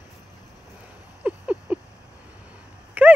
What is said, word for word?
Good